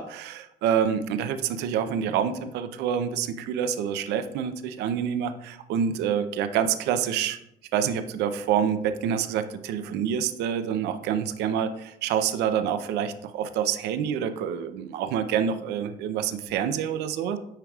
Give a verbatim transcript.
Ähm, und da hilft's natürlich auch, wenn die Raumtemperatur 'n bisschen kühler ist, also schläft man natürlich angenehmer. Und, äh, ja, ganz klassisch ich weiß nicht, ob du da vorm Bett gehen hast gesagt, du telefonierst, äh, dann auch ganz gern mal. Schaust du da dann auch vielleicht noch oft aufs Handy oder ko ähm, auch mal gern noch, äh, irgendwas im Fernseher oder so?